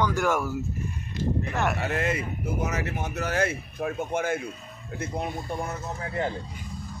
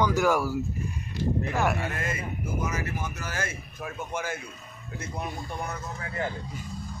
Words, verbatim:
मंदिर अरे तू कौन ये मंदिर सॉरी पकुआ एठी कौन मूर्त बन कौन आले